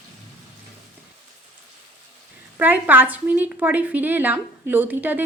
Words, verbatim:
প্রায় পাঁচ মিনিট পরে ফিরে এলাম। লতিটা